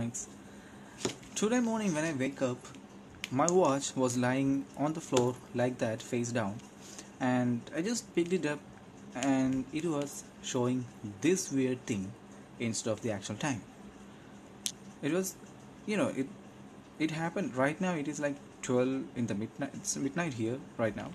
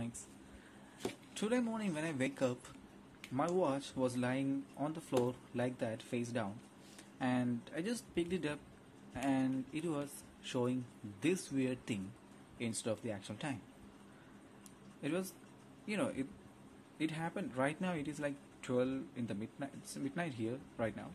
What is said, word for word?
Thanks. Today morning when I wake up, my watch was lying on the floor like that, face down, and I just picked it up and it was showing this weird thing instead of the actual time. It was, you know, it it happened right now. It is like twelve in the midnight. It's midnight here right now,